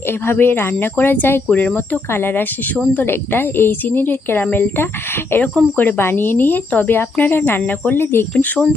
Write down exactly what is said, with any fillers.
এভাবে রান্না করা যায়, গুড়ের মতো কালার আসে সুন্দর একটা এই চিনির ক্যারামেলটা। এরকম করে বানিয়ে নিয়ে তবে আপনারা রান্না করলে দেখবেন সুন্দর